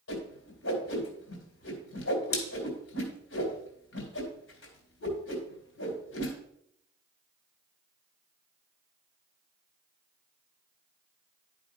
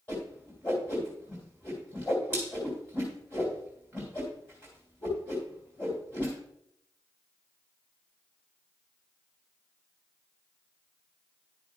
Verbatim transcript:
(no speech)